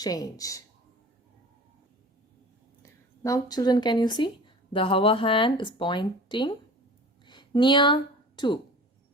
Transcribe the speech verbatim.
change. Now children, can you see the our hand is pointing near to